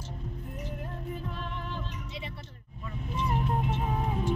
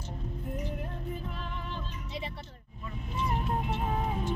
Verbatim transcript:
এই দেখ কত